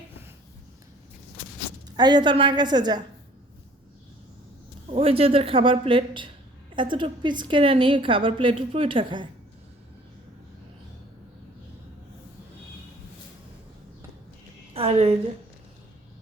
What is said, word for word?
আইয়া তোর মার কাছে যা। ওই যে ওদের খাবার প্লেট এতটুকু পিস কেড়ে নিয়ে খাবার প্লেট উপর উঠে খায়। আর এই যে